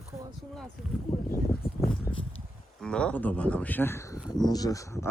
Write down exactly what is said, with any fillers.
Koło osiem lat. No. Podoba nam się. Może